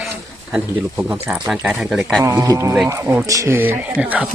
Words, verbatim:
ท่านถึงจะหลุดพ้นคำสาปร่างกายท่านก็เลยกลายเป็นหินเลยโอเคนะครับ